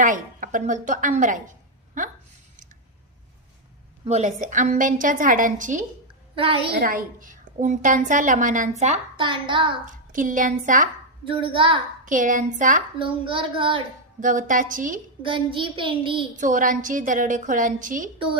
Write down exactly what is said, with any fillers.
राई, आपण बोलतो आमराई. हा, बोलायचं आंब्यांच्या झाडांची राई राई, उंटांचा लमानांचा तांडा, किल्ल्यांचा जुडगा, केळ्यांचा लोंगरगड, गवताची गंजी पेंडी, चोरांची दरोडेखोरांची टोळी.